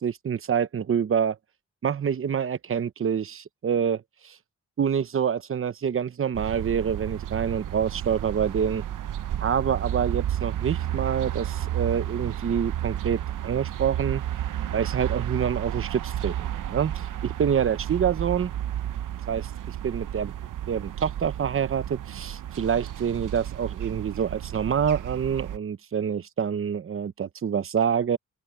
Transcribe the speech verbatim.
Nachrichtenseiten rüber, mache mich immer erkenntlich, äh, tue nicht so, als wenn das hier ganz normal wäre, wenn ich rein und raus stolper bei denen. Habe aber jetzt noch nicht mal das, äh, irgendwie konkret angesprochen, weil ich halt auch niemandem auf 'n Schlips treten will, ne? Ich bin ja der Schwiegersohn, das heißt, ich bin mit der deren Tochter verheiratet. Vielleicht sehen die das auch irgendwie so als normal an und wenn ich dann, äh, dazu was sage